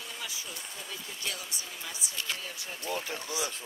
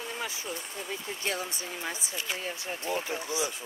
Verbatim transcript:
Нема що, треба тут ділом займатися, то я вже... Вот і колесо.